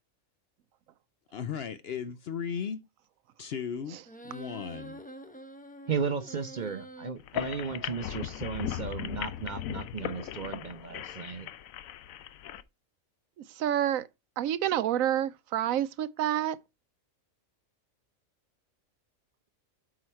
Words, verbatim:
All right, in three, two, one. Hey, little sister, I, I know you went to Mister So-and-so knock knock knocking on his door again last night. Sir, are you gonna order fries with that?